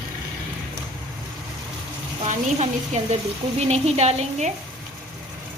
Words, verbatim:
पानी हम इसके अंदर बिल्कुल भी नहीं डालेंगे।